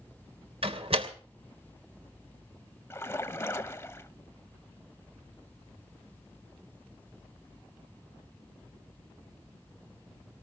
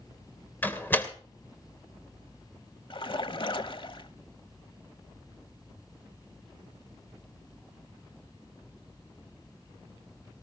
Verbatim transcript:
(no speech)